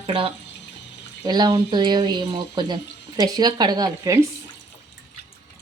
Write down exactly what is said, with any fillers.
ఇక్కడ ఎలా ఉంటుందో ఏమో, కొంచెం ఫ్రెష్గా కడగాలి ఫ్రెండ్స్.